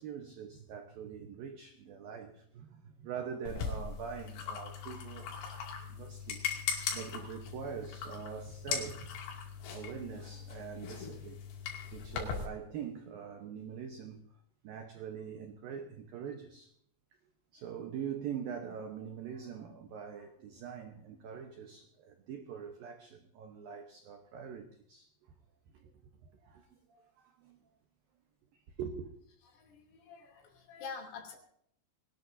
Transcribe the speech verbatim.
experiences that truly enrich their life rather than uh, buying uh, frivolously. But it requires uh, self awareness and discipline, which uh, I think uh, minimalism naturally encourage- encourages. So, do you think that uh, minimalism by design encourages a deeper reflection on life's uh, priorities? Yeah, absolutely.